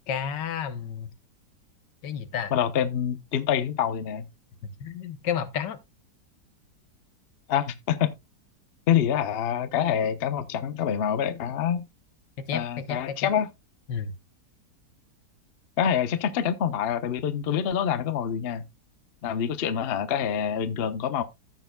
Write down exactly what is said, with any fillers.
Cá ừm, cái gì ta? Bắt đầu tên tiếng Tây tiếng Tàu gì nè. Cái mập trắng. À, thế thì á hả, cá hề, cá mập trắng, cá bảy màu với lại cá Cái chép, à, cái chép, cá cái chép. chép á. Ừ. Cá hề chắc chắc chắc chắn không phải rồi, tại vì tôi tôi biết nó rõ ràng nó có màu gì nha. Làm gì có chuyện mà hả cá hề bình thường có màu